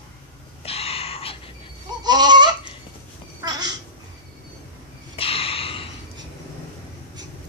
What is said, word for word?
(no speech)